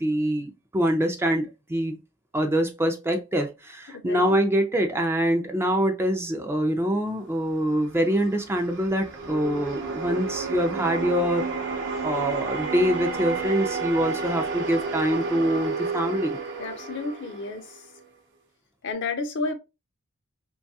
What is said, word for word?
the to understand the other's perspective. Now I get it, and now it is uh, you know uh, very understandable that uh, once you have had your uh, day with your friends, you also have to give time to the family. Absolutely, yes. And that is so